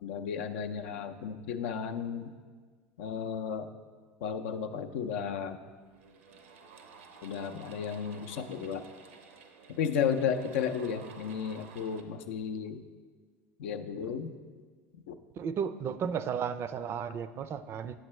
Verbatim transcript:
dari adanya kemungkinan eh, paru-paru bapak itu udah udah ada yang rusak gitu pak. Tapi kita, kita, kita lihat dulu ya. Ini aku masih lihat dulu. Itu, itu dokter nggak salah nggak salah diagnosa kan?